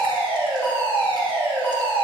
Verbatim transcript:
(no speech)